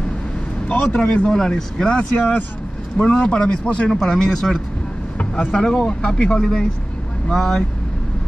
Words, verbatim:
Otra vez dólares, gracias. Bueno, uno para mi esposo y uno para mí, de suerte. Hasta luego, happy holidays. Bye.